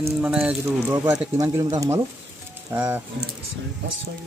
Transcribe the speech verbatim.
মানে যেটো উদৰ পৰা এটা কিমান কিলোমিটাৰ হমালো